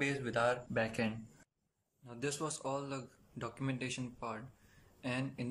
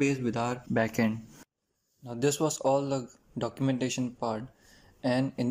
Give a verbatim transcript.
page with our backend. Now this was all the documentation part, and in